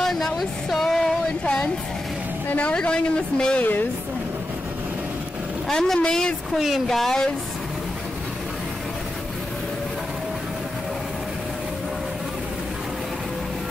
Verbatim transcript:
That was so intense. And now we're going in this maze. I'm the maze queen, guys.